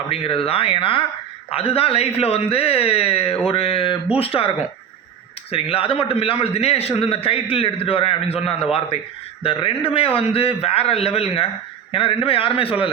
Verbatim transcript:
அப்படிங்கிறது தான். ஏன்னா அதுதான் லைஃப்பில் வந்து ஒரு பூஸ்டாக இருக்கும். சரிங்களா? அது மட்டும் இல்லாமல் தினேஷ் வந்து இந்த டைட்டில் எடுத்துகிட்டு வரேன் அப்படின்னு சொன்ன அந்த வார்த்தை, இந்த ரெண்டுமே வந்து வேறு லெவலுங்க. ஏன்னா ரெண்டுமே யாருமே சொல்லலை.